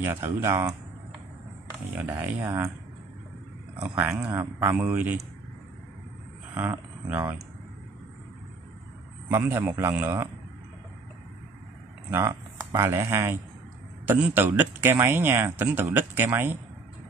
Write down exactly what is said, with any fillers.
Giờ thử đo. Giờ để ở khoảng ba mươi đi. Đó, rồi bấm thêm một lần nữa. Đó, ba không hai. Tính từ đích cái máy nha, tính từ đích cái máy.